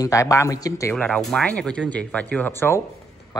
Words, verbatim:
Hiện tại ba mươi chín triệu là đầu máy nha cô chú anh chị, và chưa hộp số.